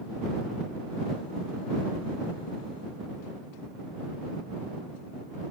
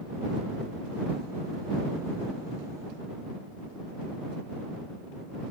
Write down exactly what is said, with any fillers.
(no speech)